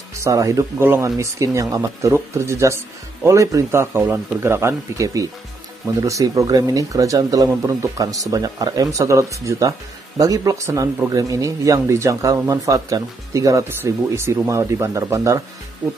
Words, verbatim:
Sara hidup golongan miskin yang amat teruk terjejas oleh Perintah Kawalan Pergerakan P K P. Menerusi program ini, kerajaan telah memperuntukkan sebanyak R M seratus juta bagi pelaksanaan program ini yang dijangka memanfaatkan tiga ratus ribu isi rumah di bandar-bandar